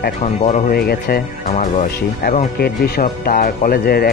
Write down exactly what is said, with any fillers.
এখন বড় হয়ে গেছে আমার বয়সী, এবং কেট বিশপ তার কলেজের